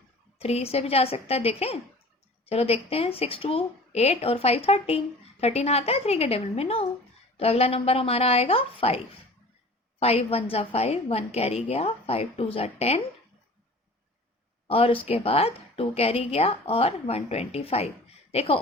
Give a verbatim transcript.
Three से भी जा सकता है, देखें, चलो देखते हैं। सिक्स टू एट और फाइव थर्टीन, थर्टीन आता है थ्री के टेबल में? नो। तो अगला नंबर हमारा आएगा फाइव। फाइव वन ज़ा फाइव, वन कैरी गया, फाइव टू ज़ा टेन, और उसके बाद टू कैरी गया और वन ट्वेंटी फाइव। देखो